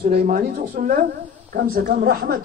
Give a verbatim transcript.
سليماني تقصن له كم سكم رحمة